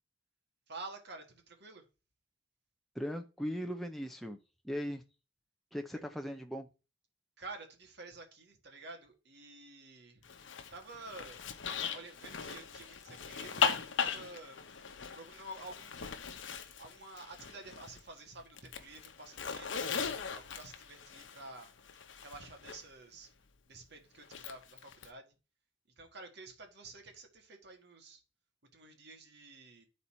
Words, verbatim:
Fala, cara, tudo tranquilo? Tranquilo, Vinícius. E aí, o que é que você tá fazendo de bom? Cara, eu tô de férias aqui, tá ligado? E tava olha, vendo fi- filmes aqui, tava procurando algum, alguma atividade a se fazer, sabe, no tempo livre, um passatempo, algo pra se divertir, pra relaxar dessas, desse período que eu tive da, da faculdade. Então, cara, eu queria escutar de você o que é que você tem feito aí nos últimos dias de.